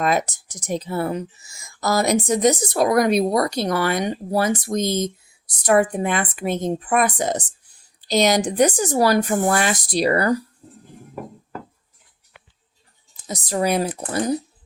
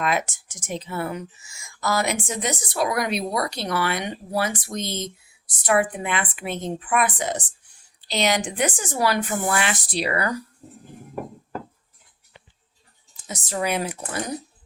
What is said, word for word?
to take home. Um, and so this is what we're going to be working on once we start the mask making process. And this is one from last year, a ceramic one.